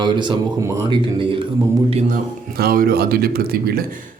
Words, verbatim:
ആ ഒരു സമൂഹം മാറിയിട്ടുണ്ടെങ്കിൽ അത് മമ്മൂട്ടി എന്ന ആ ഒരു അതുല്യ പ്രതിഭയുടെ